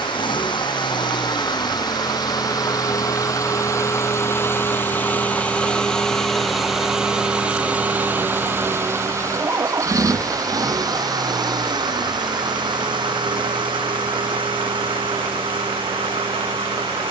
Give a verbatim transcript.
(no speech)